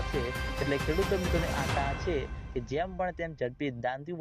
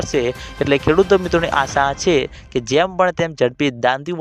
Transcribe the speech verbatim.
પડશે। એટલે ખેડૂતો મિત્રોની આશા છે કે જેમ પણ તેમ ઝડપી દાંતી